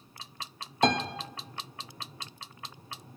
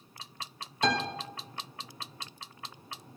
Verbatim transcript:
(no speech)